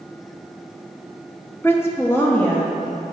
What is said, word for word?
Prince Polonia